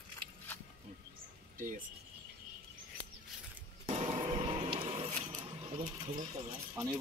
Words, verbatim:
ঠিক আছে পানি